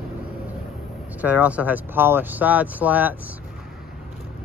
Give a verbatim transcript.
This trailer also has polished side slats.